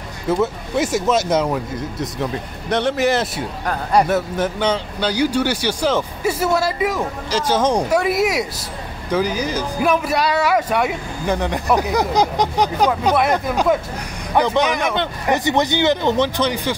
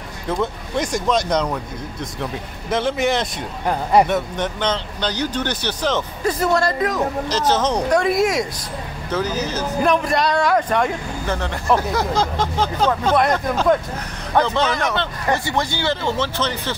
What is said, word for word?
What, what do you think white now one this is going to be? Now, let me ask you. Uh, now, now, now, now, you do this yourself. This is what I do. At your home? thirty years. thirty years? You know, with the I R S, are you? No, no, no. Okay, good. good. Before, before I answer them questions. No, but I know. Was you at one twenty-fifth?